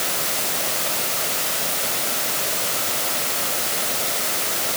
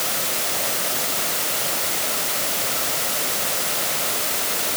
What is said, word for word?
(no speech)